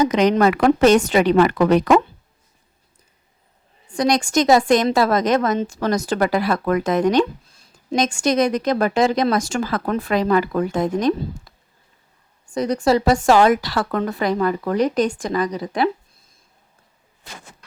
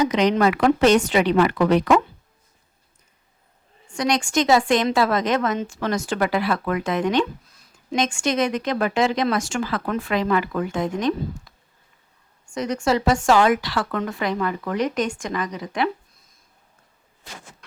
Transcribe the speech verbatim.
Grind ಮಾಡ್ಕೊಂಡು paste ready ಮಾಡ್ಕೋಬೇಕು. So next ಈಗ ಸೇಮ್ ತವಾಗೆ ಒಂದು ಸ್ಪೂನಷ್ಟು ಬಟರ್ ಹಾಕ್ಕೊಳ್ತಾ ಇದ್ದೀನಿ. ನೆಕ್ಸ್ಟ್ ಈಗ ಇದಕ್ಕೆ ಬಟರ್ಗೆ ಮಶ್ರೂಮ್ ಹಾಕ್ಕೊಂಡು ಫ್ರೈ ಮಾಡ್ಕೊಳ್ತಾ ಇದ್ದೀನಿ. ಸೊ ಇದಕ್ಕೆ ಸ್ವಲ್ಪ ಸಾಲ್ಟ್ ಹಾಕ್ಕೊಂಡು ಫ್ರೈ ಮಾಡ್ಕೊಳ್ಳಿ, ಟೇಸ್ಟ್ ಚೆನ್ನಾಗಿರುತ್ತೆ.